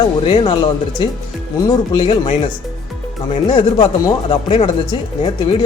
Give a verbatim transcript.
ஒரே நாளில் வந்துருச்சு. முந்நூறு புள்ளிகள் மைனஸ். நம்ம என்ன எதிர்பார்த்தோமோ அது அப்படியே நடந்துச்சு. நேற்று வீடியோ